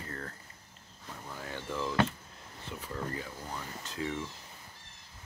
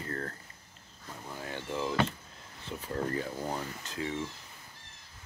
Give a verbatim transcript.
here. Might want to add those. So far we got one, two,